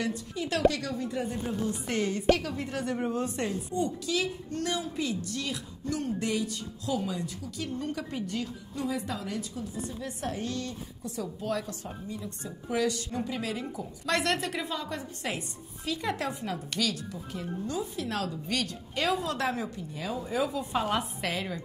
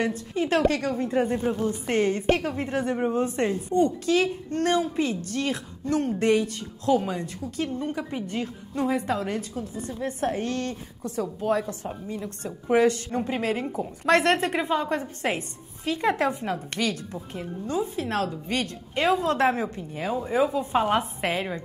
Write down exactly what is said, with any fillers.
Então o que que eu vim trazer pra vocês? O que que eu vim trazer pra vocês? O que não pedir num date romântico? O que nunca pedir num restaurante quando você vai sair com seu boy, com a sua mina, com seu crush num primeiro encontro? Mas antes eu queria falar uma coisa pra vocês. Fica até o final do vídeo, porque no final do vídeo eu vou dar minha opinião, eu vou falar sério aqui.